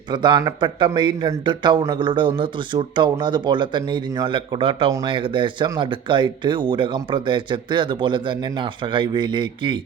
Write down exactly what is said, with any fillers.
പ്രധാനപ്പെട്ട മെയിൻ രണ്ട് ടൗണുകളുടെ ഒന്ന് തൃശ്ശൂർ ടൗൺ, അതുപോലെ തന്നെ ഇരിഞ്ഞാലക്കുട ടൗൺ ഏകദേശം നടുക്കായിട്ട് ഊരകം പ്രദേശത്ത്, അതുപോലെ തന്നെ നാഷണൽ ഹൈവേയിലേക്ക്